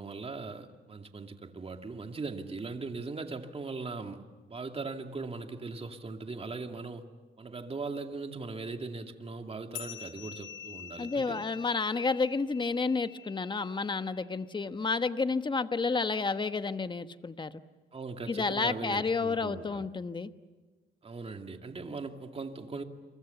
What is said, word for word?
వల్ల మంచి మంచి కట్టుబాట్లు మంచిదండి. ఇలాంటివి నిజంగా చెప్పటం వలన భావితరానికి కూడా మనకి తెలిసొస్తుంటది. అలాగే మనం మన పెద్దవాళ్ళ దగ్గర నుంచి మనం ఏదైతే నేర్చుకున్నామో భావితరానికి అది కూడా చెప్తూ ఉండాలి. అదే అంటే వ మా నాన్నగారి దగ్గర నుంచి నేనేం నేర్చుకున్నానో, అమ్మ, నాన్న దగ్గర నుంచి, మా దగ్గర నుంచి మా పిల్లలు అలాగే అవే గదండీ నేర్చుకుంటారు. అవును. ఇది అలా ఖచ్చితంగా అవే క్యారీ ఓవర్ అవుతూ నేర్చుకుంటూ ఉంటుంది. ఉంటుంది. అవునండి. అంటే మనం కొంత కొన్ని